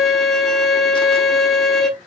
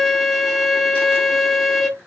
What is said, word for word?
(no speech)